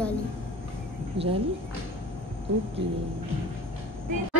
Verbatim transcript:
झाली झाली ओके.